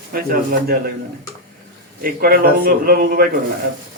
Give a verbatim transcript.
আচ্ছা আল্লাহ দেয়া লাগবে না। এক করে লবঙ্গ লবঙ্গ বাই করে না।